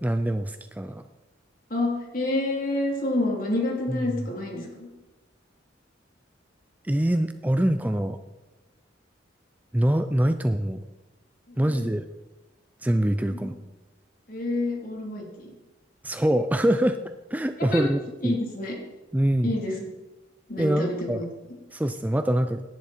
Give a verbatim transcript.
何でも好きかな。うん。えー、あるんかな。な、ないと思う。マジで全部いけるかも。そう。オールマイティー。うん。え、なんか、そうっすね。またなんか